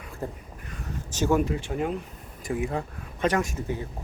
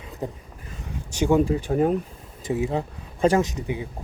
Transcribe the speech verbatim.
그다음 직원들 전용 저기가 화장실이 되겠고,